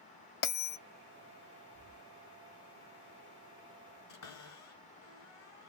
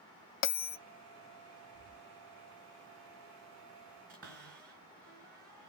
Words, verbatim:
(no speech)